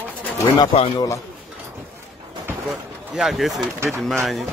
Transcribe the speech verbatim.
wee napụ anyị ụla ihe a ga-esi eji mee anyị